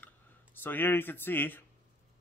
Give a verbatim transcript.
So here you can see